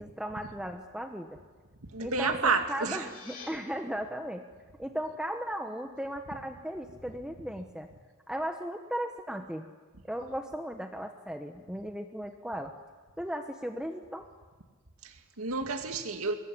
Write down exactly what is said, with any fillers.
traumatizadas da sua vida. Bem então, apáticos. Cada... Exatamente. Então, cada um tem uma característica de vivência. Aí eu acho muito interessante. Eu gosto muito daquela série. Me divirto muito com ela. Você já assistiu Bridgerton? Nunca assisti. Eu